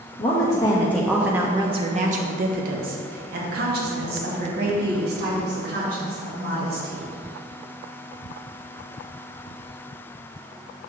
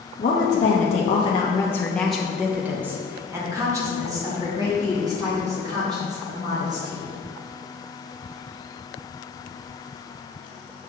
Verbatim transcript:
Woman's vanity often outruns her natural diffidence, and the consciousness of her great beauty stifles the conscience of modesty.